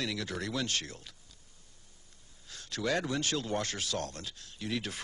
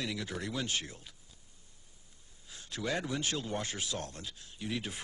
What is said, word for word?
cleaning a dirty windshield. To add windshield washer solvent, you need to